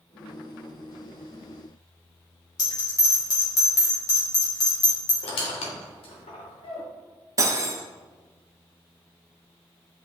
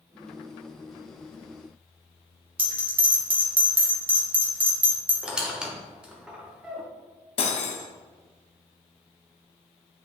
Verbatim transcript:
(no speech)